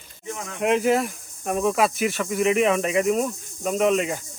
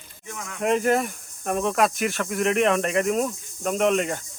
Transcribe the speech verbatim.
এই যে আমাকে কাচ্ছির সবকিছু রেডি, এখন ডাইকা দিমু দম দেওয়ার লেগা।